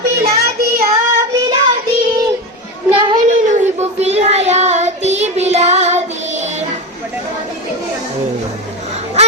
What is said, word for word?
بلادي يا بلادي نحن نحب في الحياة بلادي